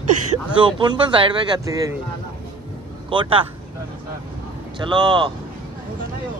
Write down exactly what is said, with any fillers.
झोपून पण side bag घातली त्यांनी. कोटा चलो